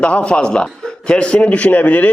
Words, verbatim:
daha fazla. Tersini düşünebiliriz.